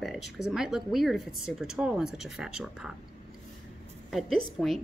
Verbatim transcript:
edge, because it might look weird if it's super tall on such a fat short pot. At this point,